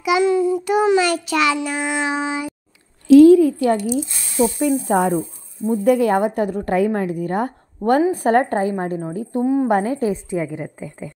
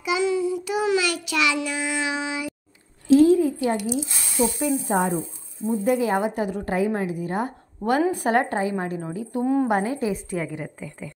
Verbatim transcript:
Welcome to my channel. ಈ ರೀತಿಯಾಗಿ ಸೊಪ್ಪಿನ ಸಾರು ಮುದ್ದೆಗೆ ಯಾವತ್ತಾದರೂ ಟ್ರೈ ಮಾಡಿದೀರಾ? ಒಂದು ಸಲ ಟ್ರೈ ಮಾಡಿ ನೋಡಿ, ತುಂಬಾನೇ ಟೇಸ್ಟಿಯಾಗಿರುತ್ತೆ.